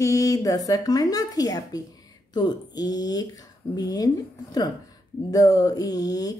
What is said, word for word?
દશકમાં નથી આપી તો એક બે ત્રણ દ એક